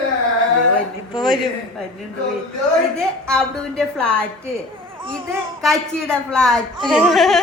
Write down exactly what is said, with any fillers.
ഇപ്പൊ വരും വരുന്നുണ്ട്. ഇത് അബ്ദുവിന്റെ ഫ്ലാറ്റ്, ഇത് കച്ചിയുടെ ഫ്ലാറ്റ്.